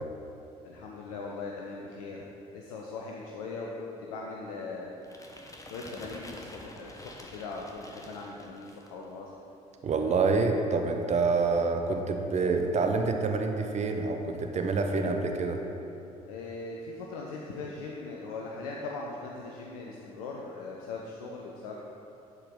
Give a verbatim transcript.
الحمد لله والله تمام بخير، لسه صاحي من شوية وكنت باعمل شوية أغاني الصبح كده على طول شغال عندي في الصحة والمعاصي. والله طب انت كنت ب- اتعلمت التمارين دي فين او كنت بتعملها فين قبل كده؟ آه، في فترة نزلت فيها الجيم، هو أنا حاليا طبعا مش بنزل الجيم باستمرار آه، بسبب الشغل وبسبب